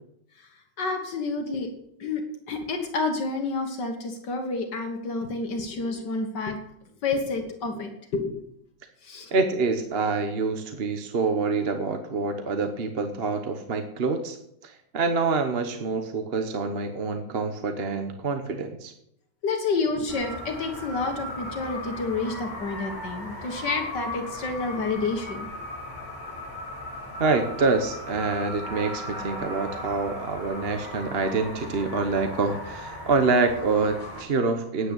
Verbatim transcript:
Absolutely. It's a journey of self discovery, and clothing is just one fact, facet of it. It is. I used to be so worried about what other people thought of my clothes, and now I'm much more focused on my own comfort and confidence. That's a huge shift. It takes a lot of maturity to reach the point, I think, to share that external validation. Ah, it does, and it makes me think about how our national identity or lack of or lack or thereof in